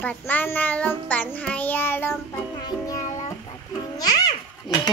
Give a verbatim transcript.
Lompat mana, lompat haya, lompat hanya, lompat hanya.